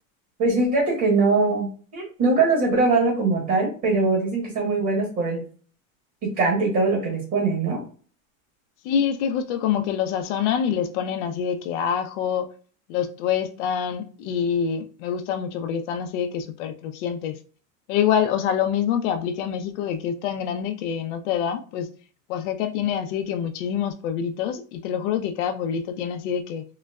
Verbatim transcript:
Pues fíjate que no, nunca los he probado como tal, pero dicen que son muy buenos por el picante y todo lo que les ponen, ¿no? Sí, es que justo como que los sazonan y les ponen así de que ajo, los tuestan y me gusta mucho porque están así de que súper crujientes. Pero igual, o sea, lo mismo que aplica en México de que es tan grande que no te da, pues Oaxaca tiene así de que muchísimos pueblitos y te lo juro que cada pueblito tiene así de que